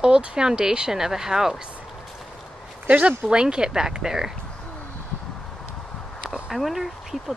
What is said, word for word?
old foundation of a house. There's a blanket back there. Oh, I wonder if people